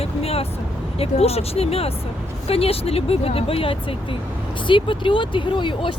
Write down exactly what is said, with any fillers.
як м'ясо, як да. пушечне м'ясо. Звісно, любі да. буде бояться йти. Всі патріоти, герої, ось